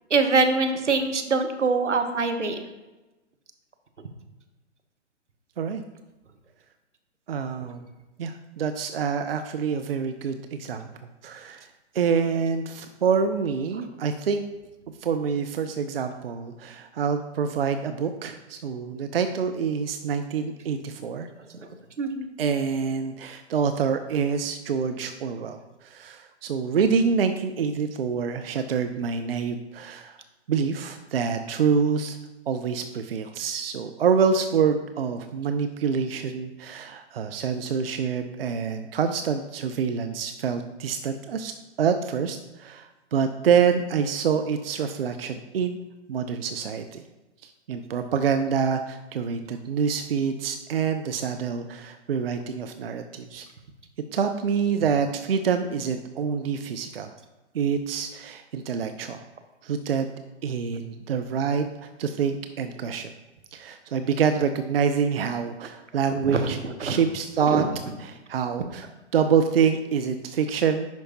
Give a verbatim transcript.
even when things don't go uh, my way. All right. Um, yeah, that's uh, actually a very good example. And for me, I think for my first example, I'll provide a book. So the title is nineteen eighty-four, Mhm. and the author is George Orwell. So reading nineteen eighty-four shattered my naive belief that truth always prevails. So Orwell's word of manipulation, uh, censorship, and constant surveillance felt distant as, at first, but then I saw its reflection in modern society, in propaganda, curated news feeds, and the subtle rewriting of narratives. It taught me that freedom isn't only physical, it's intellectual, rooted in the right to think and question. So I began recognizing how language shapes thought, how doublethink isn't fiction